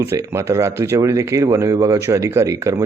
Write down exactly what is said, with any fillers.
आहे. मात्र रात्रीच्या वेळी देखील वन विभागाचे अधिकारी कर्मचारी